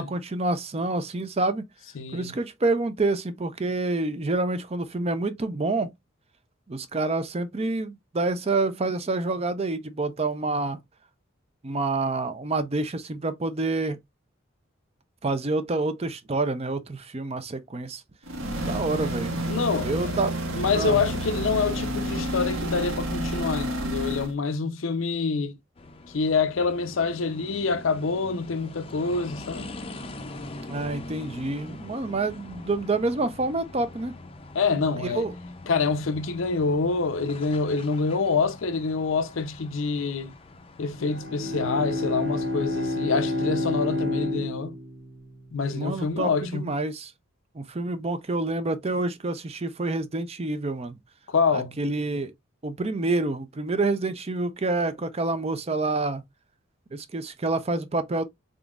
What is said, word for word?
continuação, assim, sabe? Por isso Sim. que eu te perguntei, assim, porque geralmente quando o filme é muito bom, os caras sempre dá essa, faz essa jogada aí de botar uma, uma, uma deixa assim para poder fazer outra, outra história, né? Outro filme, uma sequência. Da hora, velho. Não, Eu tá. mas eu Ah, acho que ele não é o tipo de história que daria pra continuar, entendeu? Ele é mais um filme que é aquela mensagem ali, acabou, não tem muita coisa, sabe? ah, entendi. Mano, mas do- da mesma forma é top, né? É, não, é. Eu. Cara, é um filme que ganhou. Ele ganhou, ele não ganhou o Oscar, ele ganhou o Oscar de, de efeitos especiais, sei lá, umas coisas assim. Acho que trilha sonora também ele ganhou. Mas ele é um Mano, filme top ótimo. demais. Um filme bom que eu lembro até hoje que eu assisti foi Resident Evil, mano. Qual? Aquele. O primeiro. O primeiro Resident Evil que é com aquela moça lá. Eu esqueci que ela faz o papel.